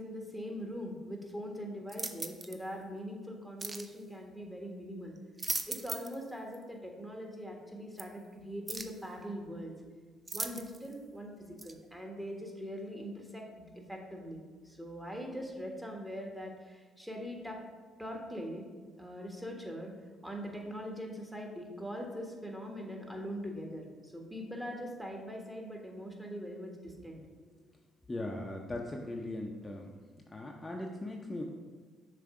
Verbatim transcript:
in the same room with phones and devices, there are meaningful conversation can be very minimal. It's almost as if the technology actually started creating the parallel worlds, one digital, one physical, and they just rarely intersect effectively. So I just read somewhere that Sherry Tuck Torkley, a researcher on the technology and society, calls this phenomenon alone together. So people are just side by side but emotionally very much distant. Yeah, that's a brilliant term. Uh, and it makes me